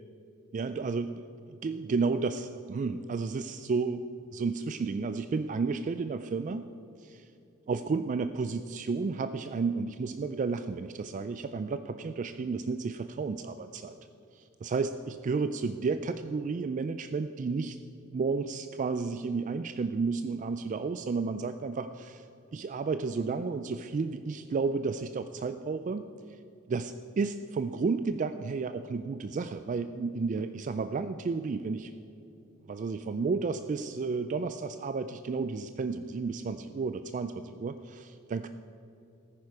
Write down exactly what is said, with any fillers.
Ja, also ge genau das. Hm, also es ist so so 'n Zwischending. Also, ich bin angestellt in der Firma. Aufgrund meiner Position habe ich ein und ich muss immer wieder lachen, wenn ich das sage, ich habe ein Blatt Papier unterschrieben, das nennt sich Vertrauensarbeitszeit. Das heißt, ich gehöre zu der Kategorie im Management, die nicht morgens quasi sich irgendwie einstempeln müssen und abends wieder aus, sondern man sagt einfach: „Ich arbeite so lange und so viel, wie ich glaube, dass ich da auch Zeit brauche.“ Das ist vom Grundgedanken her ja auch 'ne gute Sache, weil in in der, ich sage mal, blanken Theorie, wenn ich, was weiß ich, von montags bis, äh, donnerstags arbeite ich genau dieses Pensum, sieben bis zwanzig Uhr oder zweiundzwanzig Uhr, dann k